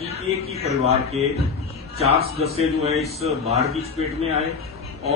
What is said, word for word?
एक ही परिवार के चार सदस्य जो है इस बाढ़ की चपेट में आए